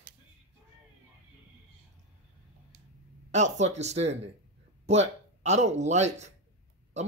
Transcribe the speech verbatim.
out fucking standing. But I don't like